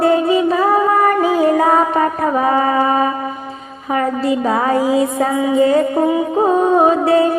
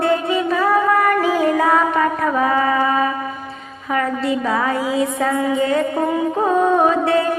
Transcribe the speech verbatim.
देवी भवानीला पाठवा, हळदीबाई संगे कुंकू देवी